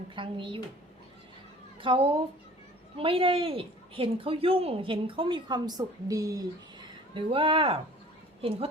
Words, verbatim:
ครั้งนี้อยู่เขาไม่ได้เห็นเขายุ่งเห็นเขามีความสุขดีหรือว่าเห็นเขา